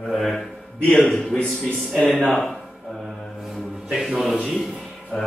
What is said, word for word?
uh, built with this Elena uh, technology.